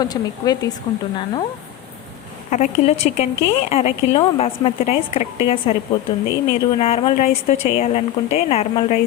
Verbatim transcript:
కొంచెం ఎక్కువే తీసుకుంటున్నాను. అరకిలో చికెన్కి అరకిలో బాస్మతి రైస్ కరెక్ట్గా సరిపోతుంది. మీరు నార్మల్ రైస్తో చేయాలనుకుంటే నార్మల్ రైస్